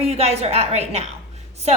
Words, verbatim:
you guys are at right now. So